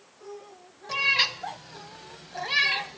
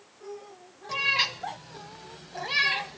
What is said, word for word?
(no speech)